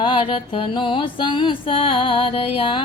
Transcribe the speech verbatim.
અર્થનો સંસાર